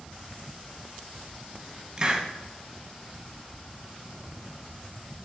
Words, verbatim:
(no speech)